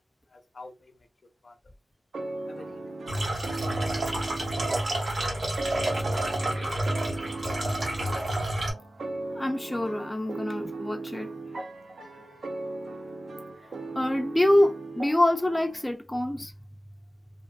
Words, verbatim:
as How I Met Your Father, a very interesting I'm sure I'm gonna watch it. Uh, do you do you also like sitcoms?